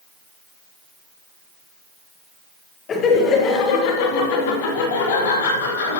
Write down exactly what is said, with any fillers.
(no speech)